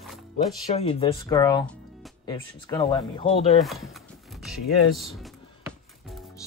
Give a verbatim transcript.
let's show you this girl, if she's gonna let me hold her. She is.